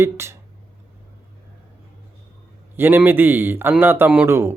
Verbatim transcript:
ఎనిమిది అన్న తమ్ముడు